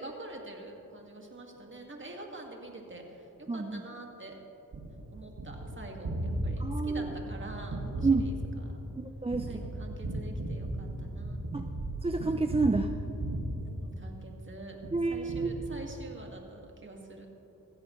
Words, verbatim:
描かれてる感じがしましたね。なんか映画館で見ててよかったなって思った。最後やっぱり好きだったからシリーズが最後完結できてよかったなって。あ、それじゃ完結なんだ。完結最終最終話だった気がする。